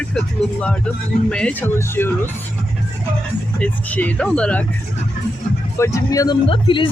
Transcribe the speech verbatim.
katılımlarda bulunmaya çalışıyoruz Eskişehirli olarak. Bacım yanımda, Filiz